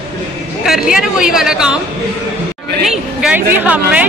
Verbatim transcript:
कर लिया ना वही वाला काम। नहीं गाइस, ये हमें